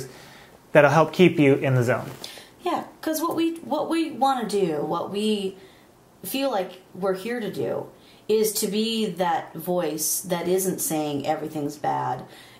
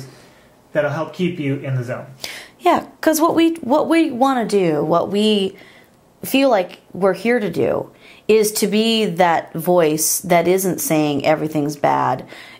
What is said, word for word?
that'll help keep you in the zone. Yeah, because what we what we want to do, what we feel like we're here to do, is to be that voice that isn't saying everything's bad,